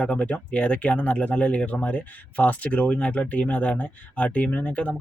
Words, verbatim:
ആക്കാൻ പറ്റും. ഏതൊക്കെയാണ് നല്ല നല്ല ലീഡർമാർ, ഫാസ്റ്റ് ഗ്രോയിങ് ആയിട്ടുള്ള ടീം ഏതാണ്, ആ ടീമിനൊക്കെ നമുക്ക്